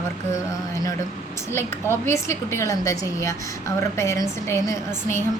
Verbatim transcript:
അവർക്ക് എന്നോട് like obviously കുട്ടികൾ എന്താ ചെയ്യുക, അവരുടെ പേരൻസിൻ്റെ കയ്യിൽ നിന്ന് സ്നേഹം